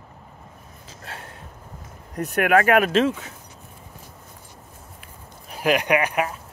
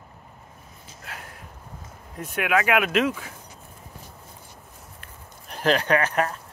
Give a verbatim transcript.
He said, I got a Duke.